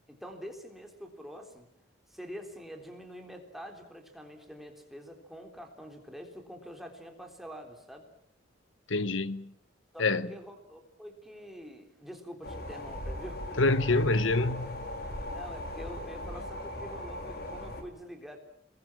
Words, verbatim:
Então, desse mês para o próximo, seria assim, é diminuir metade praticamente da minha despesa com o cartão de crédito com o que eu já tinha parcelado, sabe? Entendi. Só que o que É, rolou foi que... Desculpa te interromper, viu? tranquilo, imagina. Não, é porque eu ia falar só que o que rolou foi que como eu fui desligar